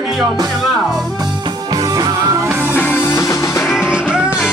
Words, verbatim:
Yo, bring it loud.